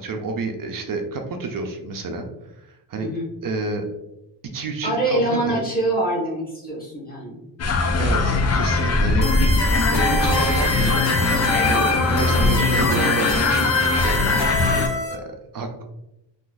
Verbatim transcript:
Atıyorum o bir işte kaportacı olsun mesela. Hı Hani hı. e, iki üç yıl Ara eleman kalıyor diye. açığı var demek istiyorsun yani. Evet, kesinlikle. Hani e, çalışan eleman e, hep sana sözünü vermeye çalışıyor. E, hak,